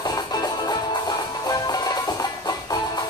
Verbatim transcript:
(no speech)